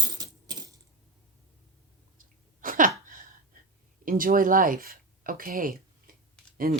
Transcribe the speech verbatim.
Enjoy life. Okay. And